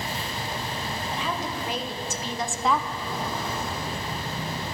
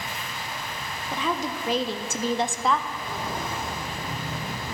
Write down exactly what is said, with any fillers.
but have the craving to be thus back.